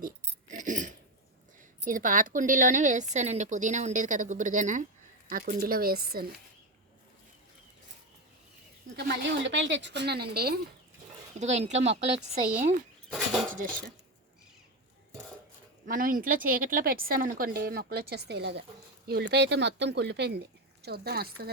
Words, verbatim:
ఇది పాత కుండీలోనే వేస్తానండి. పుదీనా ఉండేది కదా గుబురుగాన, ఆ కుండీలో వేస్తాను. ఇంకా మళ్ళీ ఉల్లిపాయలు తెచ్చుకున్నానండి. ఇదిగో ఇంట్లో మొక్కలు వచ్చేసాయి. చూపించు జస్ట్. మనం ఇంట్లో చీకట్లో పెట్టామనుకోండి మొక్కలు వచ్చేస్తాయి ఇలాగా. ఈ ఉల్లిపాయ అయితే మొత్తం కుళ్ళిపోయింది. చూద్దాం వస్తుందా.